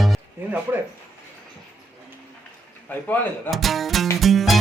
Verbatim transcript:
నేను అప్పుడే అయిపోవాలి కదా.